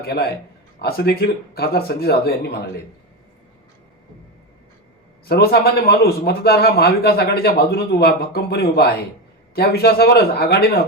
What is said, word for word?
केला आहे असं देखील खासदार संजय जाधव यांनी म्हणाले. सर्वसामान्य माणूस मतदार हा महाविकास आघाडीच्या बाजूनेच उभा भक्कमपणे उभा आहे. त्या विश्वासावरच आघाडीनं